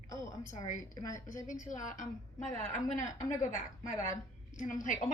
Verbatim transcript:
Oh, I'm sorry. Am I was I being too loud? Um, my bad. I'm gonna I'm gonna go back. My bad. And I'm like, oh my